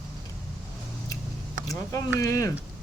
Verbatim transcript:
แล้วก็มี